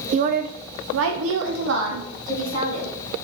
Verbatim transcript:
He ordered right wheel into line to be sounded.